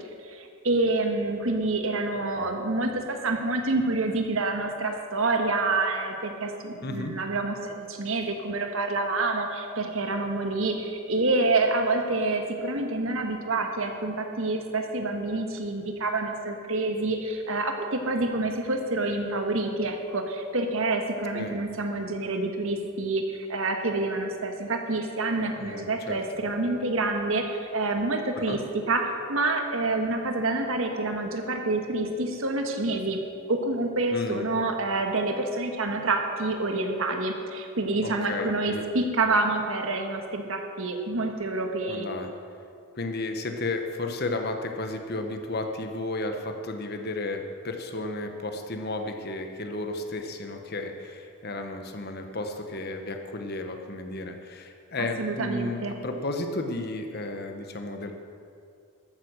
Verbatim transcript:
Ehm, quindi erano molto spesso anche molto incuriositi dalla nostra storia, ehm, perché stu mhmm, Mh-mh. avevamo studiato cinese, come lo parlavamo, perché eravamo lì e a volte sicuramente non abituati, ecco, infatti spesso i bambini ci indicavano sorpresi, ehm, a volte quasi come se fossero impauriti, ecco, perché sicuramente Sì. non siamo il genere di turisti, ehm, che vedevano spesso. Infatti Xi'an, come ti ho Mh, detto, è certo. estremamente grande, ehm, molto Ah-ah. turistica, ma, ehm, una cosa da notare è che la maggior parte dei turisti sono cinesi o comunque Mh. sono, ehm, delle persone che hanno tratti orientali. Quindi diciamo, ecco, Okay, noi quindi spiccavamo per i nostri tratti molto ma dai. europei. Quindi siete forse eravate quasi più abituati voi al fatto di vedere persone, posti nuovi che che loro stessi, no, che erano insomma nel posto che vi accoglieva, come dire. E, mhmm, Assolutamente. a proposito di ehm, diciamo del